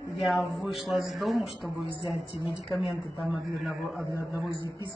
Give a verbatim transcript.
Я вышла из дома, чтобы взять медикаменты там от одного, от одного из записок.